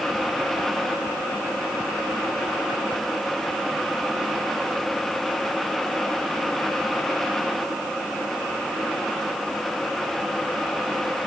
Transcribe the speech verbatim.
(no speech)